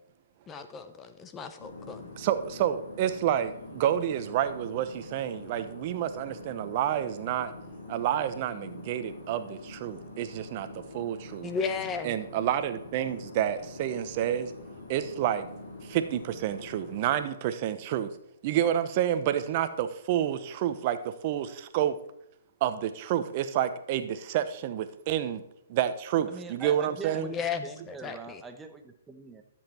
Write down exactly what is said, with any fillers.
Not gonna go. It's my fault. Go. So, so it's like Goldie is right with what she's saying. Like, we must understand a lie is not a lie is not negated of the truth. It's just not the full truth. Yeah. And a lot of the things that Satan says, it's like fifty percent truth, ninety percent truth. You get what I'm saying? But it's not the full truth, like the full scope of the truth. It's like a deception within that truth. I mean, you get I, what I I'm get saying? What yes, exactly. I get what you're saying.